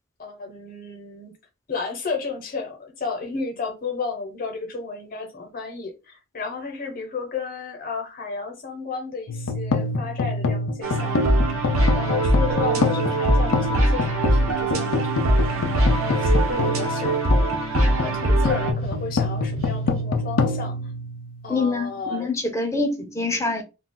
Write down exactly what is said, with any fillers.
嗯，蓝色证券叫英语叫 blue bond，我不知道这个中文应该怎么翻译。然后它是比如说跟呃海洋相关的一些发债的这样一些项目。然后除了说我们去看一下目前这些产品，这些投资人可能会想要什么样不同的方向。你呢？你能举个例子介绍一